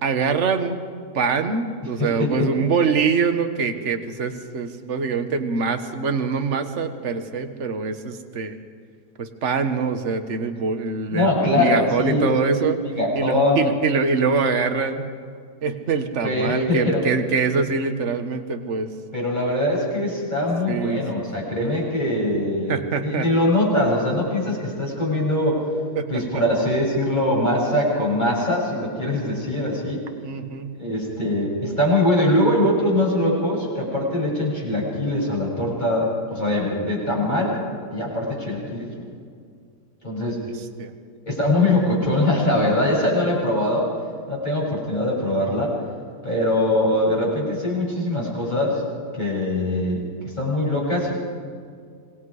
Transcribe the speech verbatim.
agarran pan, o sea, pues un bolillo, ¿no? Que, que pues es, es básicamente masa, bueno, no masa per se, pero es este, pues pan, ¿no? O sea, tiene el, bo- el- No, el claro, migajón y todo sí, eso, y, lo- y, migajón. y, lo- y luego agarran el tamal, que, que, Pero, que es así literalmente, pues, pero la verdad es que está muy sí, bueno, o sí. sea, créeme que ni, ni lo notas, o sea, no piensas que estás comiendo, pues por así decirlo, masa con masa, si lo quieres decir así. Ujú. Este, está muy bueno. Y luego hay otros más locos que aparte le echan chilaquiles a la torta, o sea, de, de tamal y aparte chilaquiles, güey. Entonces, Bestia. está muy locochona, la verdad, esa no la he probado, no tengo oportunidad de probarla, pero de repente sí hay muchísimas cosas que, que están muy locas